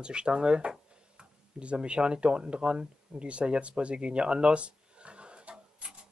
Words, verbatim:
ganze Stange mit dieser Mechanik da unten dran, und die ist ja jetzt bei Segenia anders.